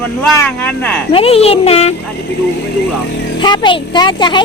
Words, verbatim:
มันว่างั้นน่ะไม่ได้ยินนะน่าจะไปดูก็ไม่รู้หรอกถ้าไปถ้าจะให้